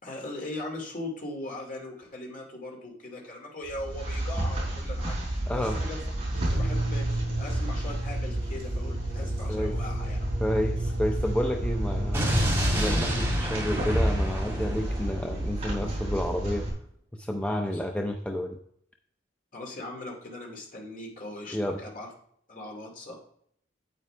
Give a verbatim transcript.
آآ يعني صوته وأغاني وكلماته برضه وكده، كلماته هي هو بيجعّر وكل حاجة، بس آه. أنا كنت باحب أسمع شوية هَبَل كده، فقُلت أسمع كويس، أسوّقها يعني. كويس، كويس. طب باقول لك إيه، ما بما إن إحنا في الشغل وكده، ما أنا هاعدّي عليك ن ننزل نقفّل بالعربية وتسمّعني الأغاني الحلوة دي. خلاص يا عم لو كده أنا مستنيك أهو قشطة، ك يالّا. ابعت لي على الواتساب.